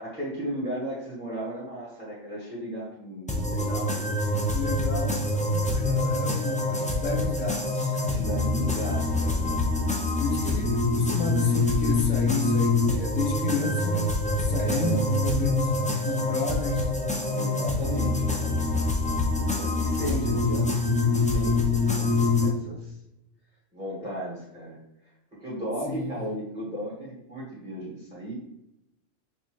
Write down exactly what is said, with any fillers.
Aquele, aquele lugar lá que vocês moravam era massa, né? Era cheio de gato. Legal. Cidade de gato. Cidade de gato. Eu costumava sempre que eu saí, saí desde criança, saímos com os brothers. Essas vontades, cara. Porque o dog, Sim. cara, ele, o dog ele curte ver a gente sair.